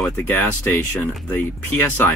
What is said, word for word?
At the gas station, the P S I